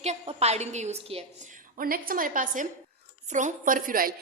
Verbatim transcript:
ठीक है, और पायोडीन का यूज़ किया है। और नेक्स्ट हमारे पास है फ्रॉम परफ्यूराइल।